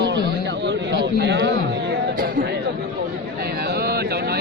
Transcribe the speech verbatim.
Cháu ơi, cháu nói